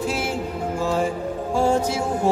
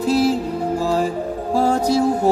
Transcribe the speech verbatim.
天涯花朝